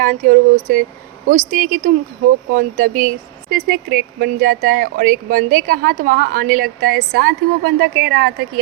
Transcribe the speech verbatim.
जानती है और वो उससे पूछती है कि तुम हो कौन। तभी इसमें क्रैक बन जाता है और एक बंदे का हाथ वहाँ आने लगता है। साथ ही वो बंदा कह रहा था कि